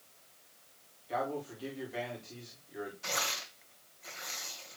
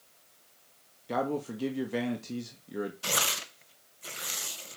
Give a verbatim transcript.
God will forgive your vanities, your